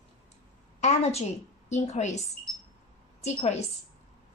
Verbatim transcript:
energy increase, decrease.